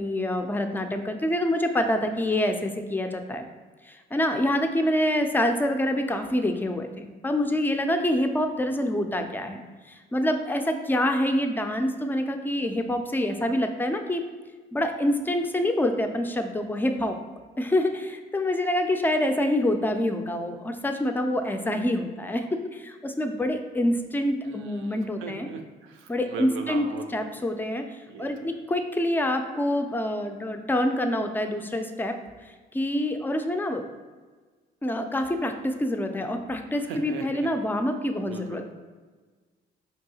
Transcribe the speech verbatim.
कि अ, भरतनाट्यम करते थे, तो मुझे पता था कि ये ऐसे-ऐसे किया जाता है। है ना? यहाँ तक कि मैंने सैलसा वगैरह भी काफ़ी देखे हुए थे। पर मुझे ये लगा कि हिप हॉप दरअसल होता क्या है? मतलब ऐसा क्या है ये डांस? तो मैंने कहा कि हिप हॉप से ऐसा भी लगता है ना कि बड़ा इंस्टेंट से नहीं बोलते अपन शब्दों को हिप हॉप। तो मुझे लगा कि शायद ऐसा ही होता भी होगा वो, और सच बताऊँ वो ऐसा ही होता है। उसमें बड़े इंस्टेंट मूवमेंट होते हैं, बड़े बिल्कुल, हाँ, इंस्टेंट वो स्टेप्स होते हैं, और इतनी क्विकली आपको अ, ट टर्न करना होता है दूसरा स्टेप कि, और उसमें ना अ, काफ़ी प्रैक्टिस की ज़रूरत है, और प्रैक्टिस की भी पहले ना वार्म अप की बहुत बिल्कुल। ज़रूरत